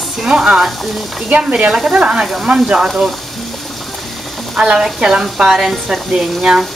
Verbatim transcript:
ai gamberi alla catalana che ho mangiato alla vecchia Lampara in Sardegna.